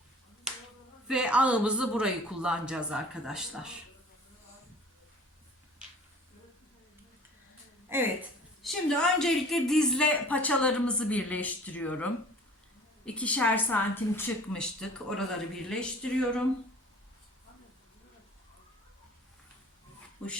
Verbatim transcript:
Ve ağımızı burayı kullanacağız arkadaşlar. Evet. Şimdi öncelikle dizle paçalarımızı birleştiriyorum. İkişer santim çıkmıştık. Oraları birleştiriyorum. Bu